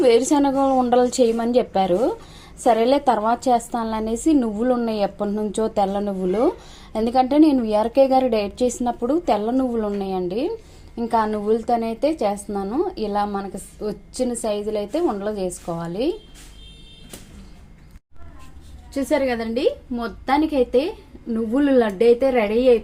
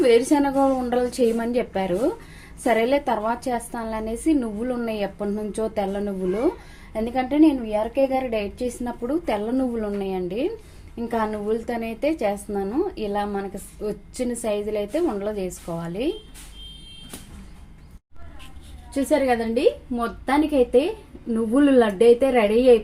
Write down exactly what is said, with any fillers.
వేరుశనగ ఉండలు చేయమని చెప్పారు. సరేలే తర్వాత చేస్తాను అనేసి నువ్వులు ఉన్నాయి ఎప్పటి నుంచో తెల్ల నువ్వులు. ఎందుకంటే నేను విఆర్కే గారు డైట్ చేసినప్పుడు తెల్ల నువ్వులు ఉన్నాయండి. ఇంకా నువ్వులతోనైతే చేస్తున్నాను. ఇలా మనకు వచ్చిన సైజులు అయితే ఉండలు చేసుకోవాలి. చూసారు కదండి, మొత్తానికైతే నువ్వులు లడ్డు అయితే రెడీ అయిపోయింది.